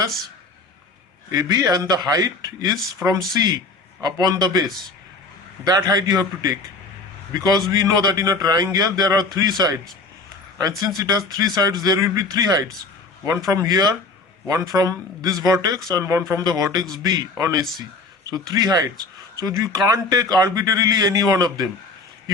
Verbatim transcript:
A B and the height is from C upon the base. That height you have to take, because we know that in a triangle there are three sides, and since it has three sides there will be three heights, one from here, one from this vertex and one from the vertex B on A C. So three heights. So you can't take arbitrarily any one of them.